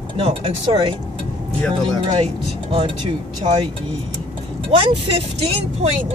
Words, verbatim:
No, I'm sorry. Yeah, turning right onto Tai yi. one fifteen point